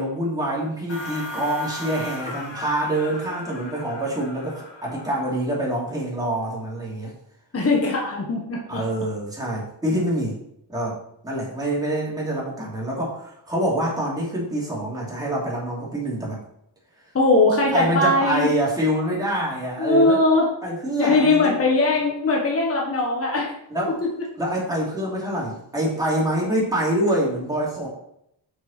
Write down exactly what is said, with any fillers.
วุ่นวายรุ่นพี่ตีกองเชียร์แห่กันพาเดินข้ามถนนไปหอประชุมแล้วก็อธิการบดีก็ไปร้องเพลงรอตรงนั้นอะไรเงี้ยอธิการเออใช่ปีที่ไม่มีเออนั่นแหละไม่ไม่ได้ไม่ได้รับโอกาสนั้นแล้วก็เขาบอกว่าตอนที่ขึ้นปีสองอ่ะจะให้เราไปรับน้องของปีหนึ่งแต่แบบโอ้โหใครจะไปมันจะไปอ่ะฟิลมันไม่ได้อ่ะเออไปเพื่อดีๆเหมือนไปแย่งเหมือนไปแย่งรับน้องอ่ะแล้วแล้วไอ้ไปเพื่อไม่เท่าไหร่ไอ้ไปไหมไม่ไปด้วยเหมือนบอยคอ